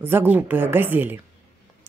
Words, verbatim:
за глупые газели.